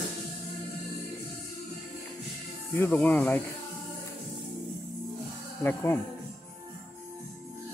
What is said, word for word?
This is the one I like. Like home.